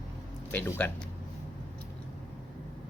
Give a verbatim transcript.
ไปดูกัน